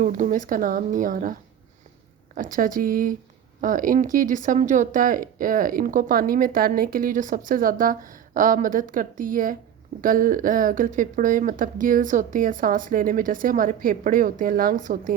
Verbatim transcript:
उर्दू में इसका नाम नहीं आ रहा। अच्छा जी, इनकी जिस्म जो होता है, इनको पानी में तैरने के लिए जो सबसे ज़्यादा मदद करती है गल गल फेफड़े, मतलब गिल्स होते हैं सांस लेने में, जैसे हमारे फेफड़े होते हैं, लंग्स होते हैं,